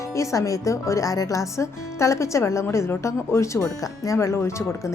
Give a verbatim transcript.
ഈ സമയത്ത് ഒരു അര ഗ്ലാസ് തിളപ്പിച്ച വെള്ളം കൂടി ഇതിലോട്ട് അങ്ങ് ഒഴിച്ചു കൊടുക്കാം. ഞാൻ വെള്ളം ഒഴിച്ചു കൊടുക്കുന്നത്